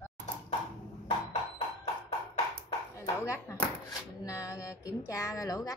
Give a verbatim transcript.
Lỗ gắt nè, mình kiểm tra lỗ gắt